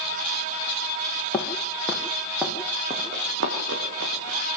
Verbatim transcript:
(no speech)